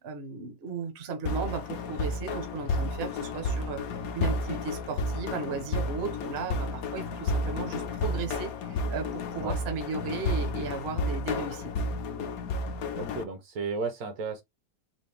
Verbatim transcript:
Hem, ou tout simplement, bah, pour progresser dans ce qu'on est en train de faire, que ce soit sur, heu, une activité sportive, un loisir ou autre, où là, bah, parfois, il faut tout simplement juste progresser, heu, pour pouvoir Ouais. s'améliorer et et avoir des des réussites. OK, donc c'est ouais, c'est intéress